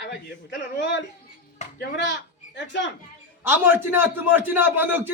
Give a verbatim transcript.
আমার চিনা তোমার চিনা বন্দুক